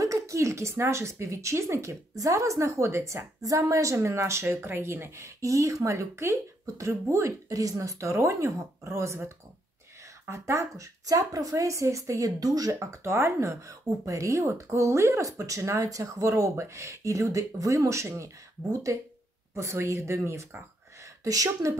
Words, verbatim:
Велика кількість наших співвітчизників зараз знаходиться за межами нашої країни, і їх малюки потребують різностороннього розвитку. А також ця професія стає дуже актуальною у період, коли розпочинаються хвороби, і люди вимушені бути по своїх домівках. То щоб не